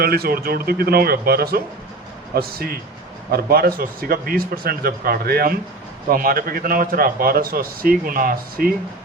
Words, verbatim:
चालीस और जोड़ दो कितना हो गया बारह सौ अस्सी, और बारह सौ अस्सी का बीस परसेंट जब काट रहे हैं हम तो हमारे पे कितना बच रहा बारह सौ अस्सी गुना अस्सी